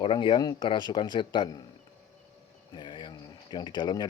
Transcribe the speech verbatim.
orang yang kerasukan setan, ya, yang yang di dalamnya